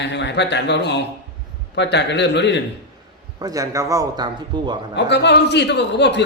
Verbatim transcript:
ให้มาให้พระอาจารย์เว้าต้องเอาพระอาจารย์ก็เริ่มแล้วนี่เด้อพระอาจารย์ก็เว้าตามที่ปู่บอกนะเอาก็เว้าจังซี่ต้องก็เว้า